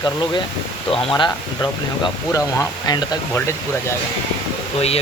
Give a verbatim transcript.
कर लोगे तो हमारा ड्रॉप नहीं होगा, पूरा वहाँ एंड तक वोल्टेज पूरा जाएगा। तो ये